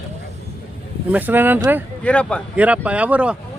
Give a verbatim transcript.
ನಿಮ್ಮ ಹೆಸರೇನನ್ರಿ? ಈರಪ್ಪ. ಈರಪ್ಪ, ಯಾವ ಊರು?